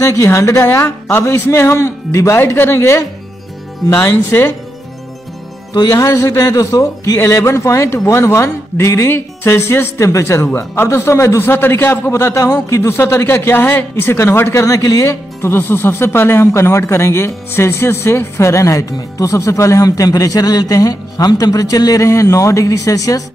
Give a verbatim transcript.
कि हंड्रेड आया। अब इसमें हम डिवाइड करेंगे नाइन से, तो यहाँ देख सकते हैं दोस्तों कि eleven point one one degree Celsius temperature हुआ। अब दोस्तों मैं दूसरा तरीका आपको बताता हूँ कि दूसरा तरीका क्या है इसे कन्वर्ट करने के लिए। तो दोस्तों सबसे पहले हम कन्वर्ट करेंगे सेल्सियस से फ़ारेनहाइट में। तो सबसे पहले हम टेम्परेचर लेते हैं। हम टेम्परेचर ले रहे हैं नौ डिग्री सेल्सियस।